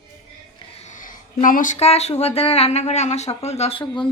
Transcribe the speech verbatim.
নমস্কার, সুভদ্রা রান্নাঘরে আমার সকল দর্শক বন্ধু